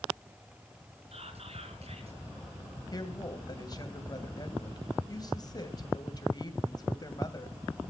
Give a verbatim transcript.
Here Wolfe and his younger brother Edward used to sit in the winter evenings with their mother.